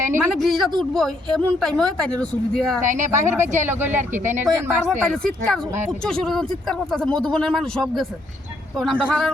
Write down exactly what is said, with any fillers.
মানে ব্রিজটা তো উঠবো এমন টাইমে তাইনে রসুলি দিয়া তাইনে বাহির বাজে লগইল আর কি তাইনে তারপর তাইলে চিৎকার উচ্চ সুরে চিৎকার করতেছে মধুবনের মানুষ সব গেছে তো আমরা